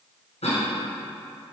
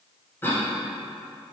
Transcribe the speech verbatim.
(no speech)